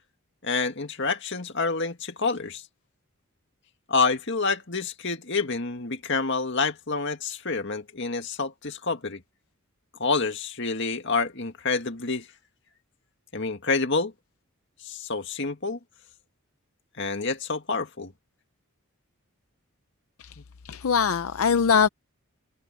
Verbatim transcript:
and interactions are linked to colors. I feel like this could even become a lifelong experiment in a self discovery. Colors really are incredibly, I mean, incredible, so simple, and yet so powerful. Wow, I love